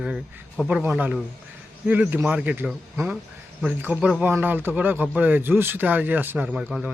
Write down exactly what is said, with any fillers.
కొబ్బరి బొండాలు వీలుద్ది మార్కెట్లో. మరి కొబ్బరి బొండాలతో కూడా కొబ్బరి జ్యూస్ తయారు చేస్తున్నారు మరి కొంతమంది.